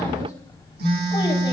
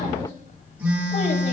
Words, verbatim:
What is it?